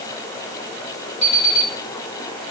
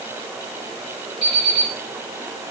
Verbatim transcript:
(no speech)